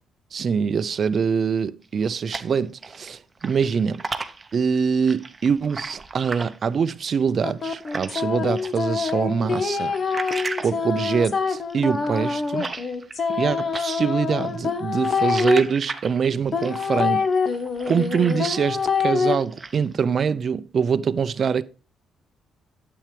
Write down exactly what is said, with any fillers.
Sim, ia ser, eh, ia ser excelente. Imagina, eh, eu, há, há duas possibilidades. Há a possibilidade de fazer só a massa com a courgette e o pesto, e há a possibilidade de fazeres a mesma com frango. Como tu me disseste que és algo intermédio, eu vou-te aconselhar